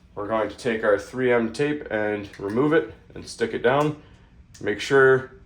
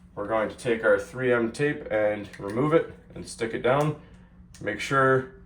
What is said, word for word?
We're going to take our three M tape and remove it and stick it down. Make sure